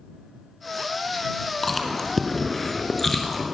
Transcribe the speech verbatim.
(no speech)